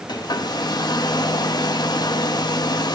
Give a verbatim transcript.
(no speech)